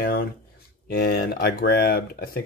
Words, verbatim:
down, and I grabbed, I think